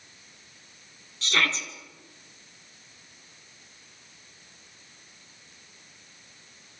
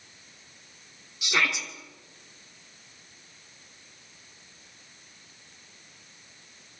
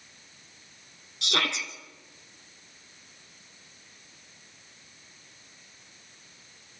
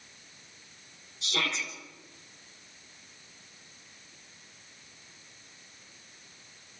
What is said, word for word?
Start.